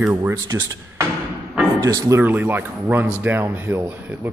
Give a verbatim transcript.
here where it's just, it just literally like runs downhill. It looks